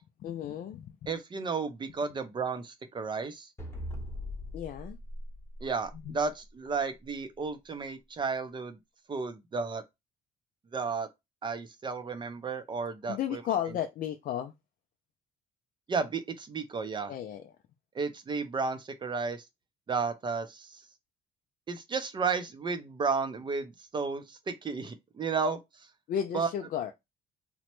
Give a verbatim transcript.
Mm-hmm. If you know Biko, the brown sticker rice, Yeah. yeah, that's like the ultimate childhood food that that I still remember or that Do we call remains. that biko? Yeah, bi- it's Biko. Yeah, Yeah, yeah, yeah. it's the brown sticker rice that has. It's just rice with brown with so sticky, you know. With the But sugar.